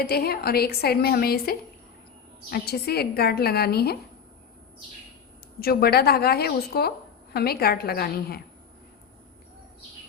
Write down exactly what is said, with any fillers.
लेते हैं और एक साइड में हमें इसे अच्छे से एक गांठ लगानी है। जो बड़ा धागा है उसको हमें गांठ लगानी है।